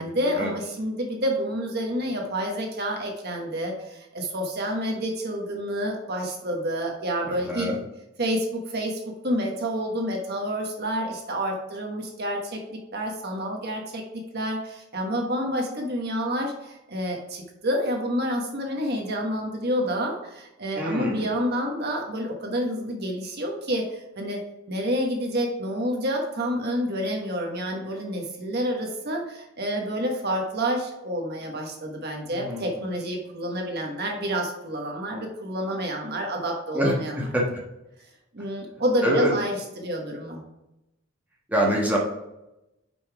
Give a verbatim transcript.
Ama Evet. şimdi bir de bunun üzerine yapay zekâ eklendi. E, sosyal medya çılgınlığı başladı. Ya, Hı böyle ilk hı. Facebook Facebook'tu, Meta oldu, Metaverse'ler, işte, arttırılmış gerçeklikler, sanal gerçeklikler, yani, böyle bambaşka dünyalar, eee, çıktı. Ya, bunlar aslında beni heyecanlandırıyor da, eee, ama bir Hımm. yandan da böyle o kadar hızlı gelişiyor ki, hani, nereye gidecek, ne olacak tam öngöremiyorum. Yani, böyle nesiller arası, eee, böyle farklar olmaya başladı bence. Hımm. Teknolojiyi kullanabilenler, biraz kullananlar ve kullanamayanlar, adapte olamayanlar. Imm, o da biraz Evet. ayrıştırıyor durumu. Ya, ne güzel.